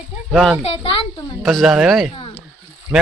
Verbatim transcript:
Ran. Pas dari ay.